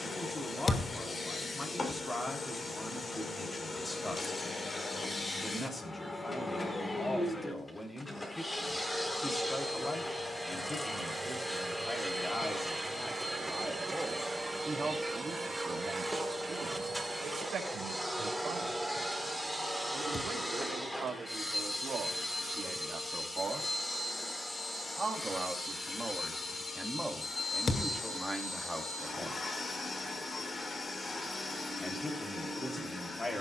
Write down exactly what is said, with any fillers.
To a large part, might be described as one who discussed the messenger finding all still went into the kitchen to strike a light, and kissing him entirely the eyes of the bowl. He held Lucifer for a moment, expecting to find it. It was winter and other people's laws, he had got so far. I'll go out with the mowers and mow, and you shall mind the house ahead. And picking this entire